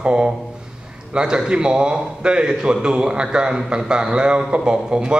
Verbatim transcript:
คอหลังจากที่หมอได้ตรวจดูอาการต่างๆแล้วก็บอกผมว่า